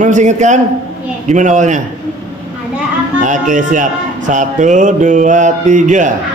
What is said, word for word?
Masih inget kan? Yeah. Gimana awalnya? Ada apa? Oke, siap. Satu, dua, tiga.